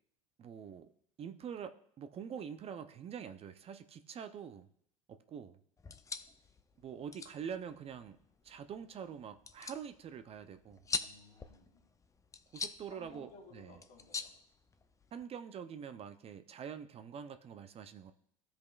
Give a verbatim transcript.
뭐 인프라 뭐 공공 인프라가 굉장히 안 좋아요. 사실 기차도 없고 뭐 어디 가려면 그냥 자동차로 막 하루 이틀을 가야 되고 고속도로라고 환경적으로는 네. 어떤 거요? 환경적이면 막 이렇게 자연 경관 같은 거 말씀하시는 거